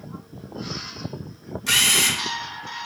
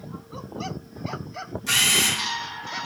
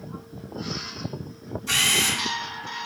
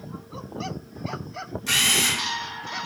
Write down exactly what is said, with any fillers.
(no speech)